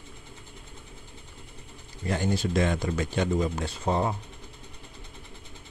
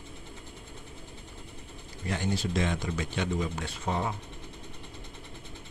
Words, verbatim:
Ya, ini sudah terbaca dua belas volt.